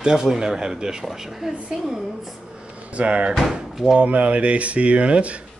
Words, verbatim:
Definitely never had a dishwasher. It sings. This is our wall-mounted A C unit.